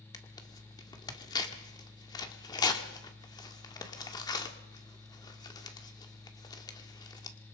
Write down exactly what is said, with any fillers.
(no speech)